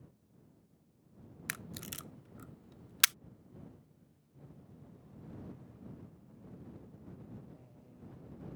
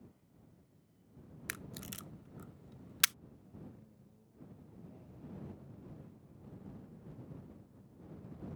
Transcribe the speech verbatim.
(no speech)